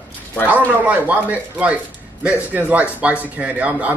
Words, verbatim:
Spicy I don't know, like, why, me like, Mexicans like spicy candy. I'm, I'm